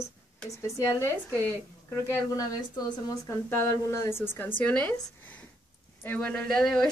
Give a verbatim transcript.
especiales que creo que alguna vez todos hemos cantado alguna de sus canciones. Eh, bueno, el día de hoy